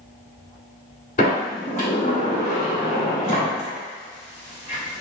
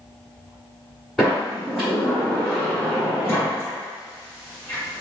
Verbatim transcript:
(no speech)